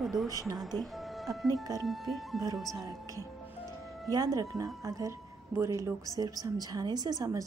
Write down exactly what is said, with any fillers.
दोष ना दें, अपने कर्म पे भरोसा रखें। याद रखना, अगर बुरे लोग सिर्फ समझाने से समझ